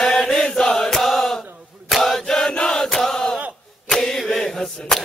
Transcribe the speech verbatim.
हसनैन ज़ारा दा जनाज़ा कीवे हसनैन